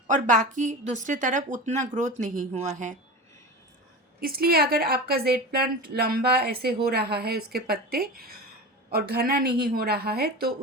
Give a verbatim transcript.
और बाकी दूसरी तरफ उतना ग्रोथ नहीं हुआ है। इसलिए अगर आपका जेड प्लांट लंबा ऐसे हो रहा है, उसके पत्ते और घना नहीं हो रहा है, तो